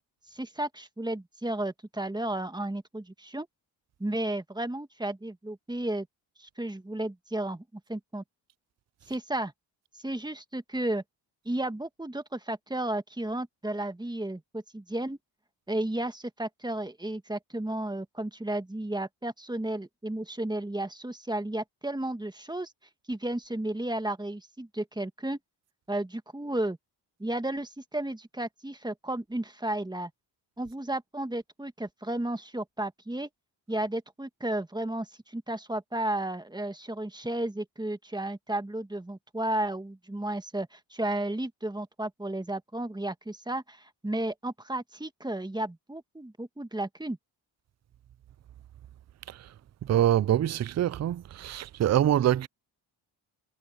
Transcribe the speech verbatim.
C'est ça que je voulais te dire euh, tout à l'heure euh, en introduction, mais vraiment, tu as développé euh, ce que je voulais te dire en, en fin de compte. C'est ça. C'est juste que il y a beaucoup d'autres facteurs euh, qui rentrent dans la vie euh, quotidienne. Et il y a ce facteur euh, exactement, euh, comme tu l'as dit, il y a personnel, émotionnel, il y a social, il y a tellement de choses qui viennent se mêler à la réussite de quelqu'un. Euh, du coup, euh, il y a dans le système éducatif euh, comme une faille là. On vous apprend des trucs vraiment sur papier. Il y a des trucs euh, vraiment, si tu ne t'assois pas euh, sur une chaise et que tu as un tableau devant toi, ou du moins euh, tu as un livre devant toi pour les apprendre, il n'y a que ça. Mais en pratique, euh, il y a beaucoup, beaucoup de lacunes. Bah, bah oui, c'est clair, hein. Il y a vraiment de la